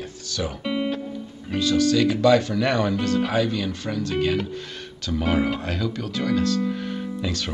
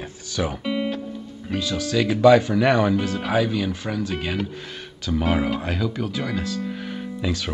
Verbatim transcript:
So we shall say goodbye for now and visit Ivy and friends again tomorrow. I hope you'll join us. Thanks for